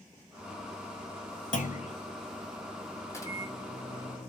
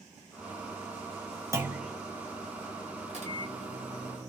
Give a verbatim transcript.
(no speech)